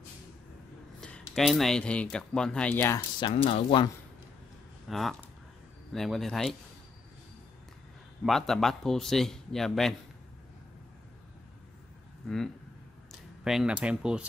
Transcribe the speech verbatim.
Cây này thì carbon hai da sẵn nội quăng. Đó, anh em có thể thấy Batabat Pussy da ben. Ừ. Phen là phen Pussy.